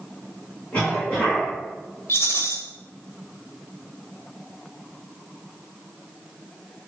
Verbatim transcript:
(no speech)